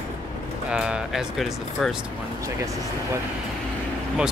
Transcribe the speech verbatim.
uh, as good as the first one, which I guess is what